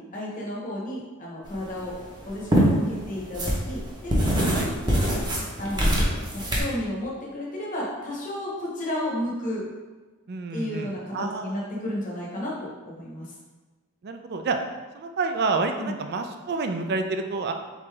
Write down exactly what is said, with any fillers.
相手の方にあの体をおでしを向けていただき、であの興味を持ってくれてれば多少こちらを向くっていうような形になってくるんじゃないかなと思います。なるほど。じゃあ、その際は割となんか真正面に向かれてると、あ